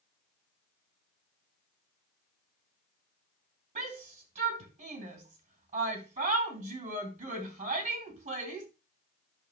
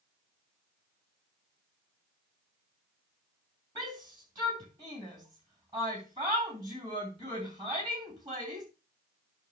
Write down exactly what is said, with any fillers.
Mister Penis, I found you a good hiding place.